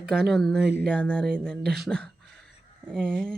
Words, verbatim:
ക്കാനൊന്നുമില്ല എന്ന് അറിയുന്നുണ്ട്. ഏ